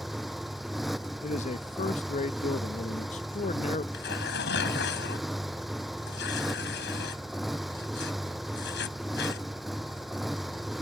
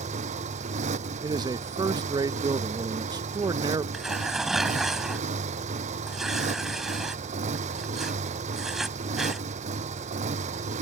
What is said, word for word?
It is a first-rate building with an extraordinary...